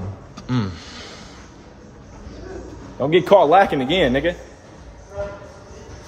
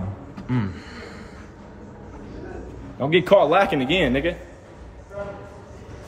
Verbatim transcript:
Mm. Don't get caught lacking again, nigga.